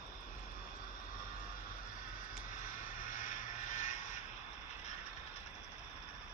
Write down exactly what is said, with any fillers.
(no speech)